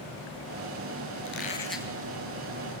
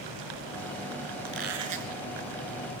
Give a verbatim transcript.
(no speech)